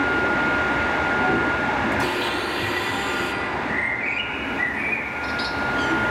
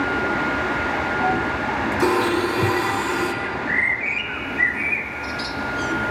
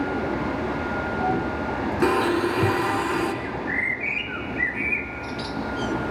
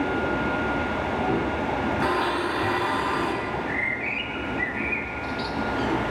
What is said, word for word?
(no speech)